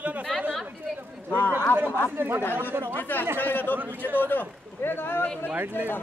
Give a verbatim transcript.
हाँ आप आप वाइट ले